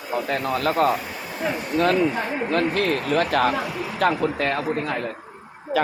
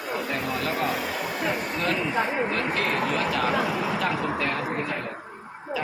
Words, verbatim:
เขาแต่นอนแล้วก็เงินเงินที่เหลือจากจ้างคนแต่เอาพูดง่ายๆเลย